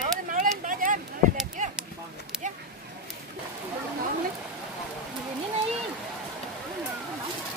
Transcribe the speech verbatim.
Mở lên tay cho em, nó đẹp chưa? Yeah.